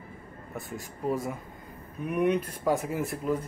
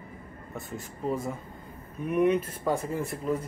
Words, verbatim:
para sua esposa. Muito espaço aqui nesse closet.